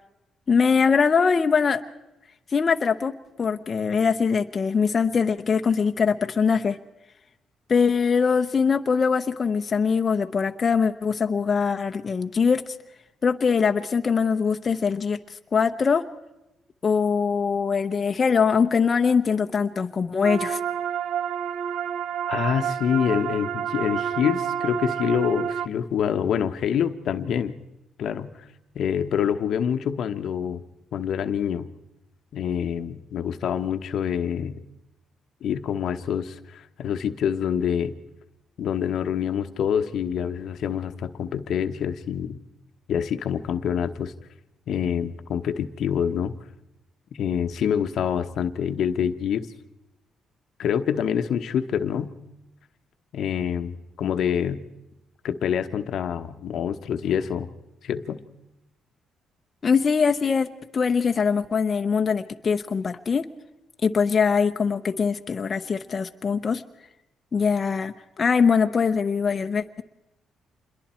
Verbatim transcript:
Me agradó y bueno, sí me atrapó porque era así de que mis ansias de querer conseguir cada personaje. Pero si no, pues luego así con mis amigos de por acá me gusta jugar el Gears. Creo que la versión que más nos gusta es el Gears cuatro o el de Hello, aunque no le entiendo tanto como ellos. Ah, sí, el, el, el Gears creo que sí lo, sí lo he jugado. Bueno, Halo también, claro. Eh, pero lo jugué mucho cuando, cuando era niño. Eh, me gustaba mucho eh, ir como a esos, a esos sitios donde, donde nos reuníamos todos y a veces hacíamos hasta competencias y, y así como campeonatos eh, competitivos, ¿no? Eh, sí me gustaba bastante. Y el de Gears creo que también es un shooter, ¿no? Eh, como de que peleas contra monstruos y eso, ¿cierto? Sí, así es. Tú eliges a lo mejor en el mundo en el que quieres combatir y pues ya ahí como que tienes que lograr ciertos puntos. Ya, ay, bueno, puedes revivir varias veces.